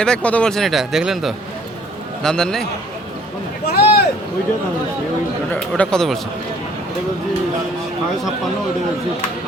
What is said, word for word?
এই ভাই কত বলছেন এটা দেখলেন তো দাম দান নেই ওটা কত বলছেন